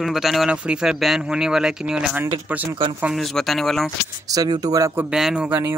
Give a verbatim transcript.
मैं बताने वाला हूँ फ्री फायर बैन होने वाला है कि नहीं होने, हंड्रेड परसेंट कन्फर्म न्यूज़ बताने वाला हूँ। सब यूट्यूबर आपको बैन होगा नहीं